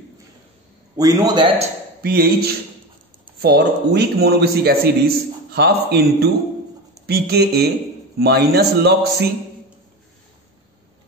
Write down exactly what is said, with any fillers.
We know that pH for weak monobasic acid is half into pKa minus log C.